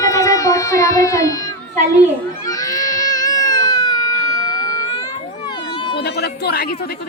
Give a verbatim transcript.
बहुत खराब है, चल चलिए। देखो देखो चोर आ गई, तो देखो।